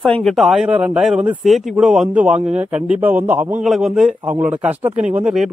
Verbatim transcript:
விவசாயிங்கிட்ட ஆயிரம் ரெண்டாயிரம் வந்து சேர்த்தி கூட வந்து வாங்குங்க. கண்டிப்பா வந்து அவங்களுக்கு வந்து அவங்களோட கஷ்டத்துக்கு நீங்க வந்து ரேட்